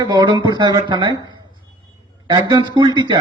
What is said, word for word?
Baharampur cyber থানায় একজন school teacher